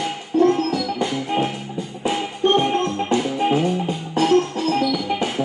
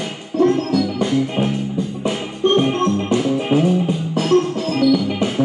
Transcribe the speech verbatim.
(no speech)